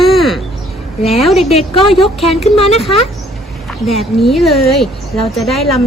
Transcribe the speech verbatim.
แล้วเด็กๆก็ยกแขนขึ้นมานะคะแบบนี้เลยเราจะได้ลำ